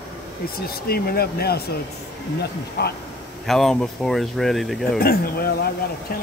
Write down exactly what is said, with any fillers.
It's just steaming up now, so it's nothing's hot. How long before it's ready to go? Well, I got a ten